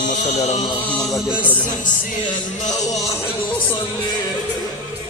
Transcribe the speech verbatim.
اللهم صل على محمد وعلى آله وصحبه.